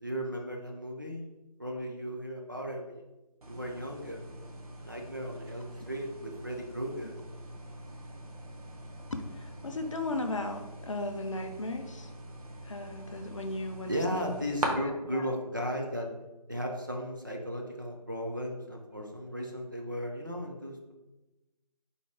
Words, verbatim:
Do you remember that movie? Probably you hear about it when you were younger. Nightmare on Elm Street with Freddy Krueger. Was it the one about uh, the nightmares? Uh, the, when you went to Yeah, sleep? this group, group of guys that they have some psychological problems, and for some reason they were, you know, into